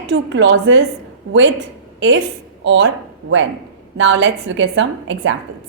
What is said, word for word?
to clauses with if or when. Now let's look at some examples.